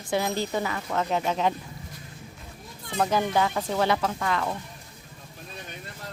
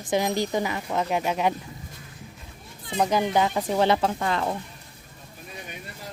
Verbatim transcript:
So nandito na ako agad-agad. So maganda kasi wala pang tao.